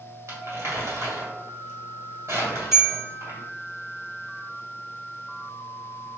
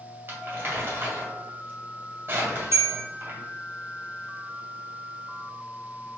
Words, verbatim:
(no speech)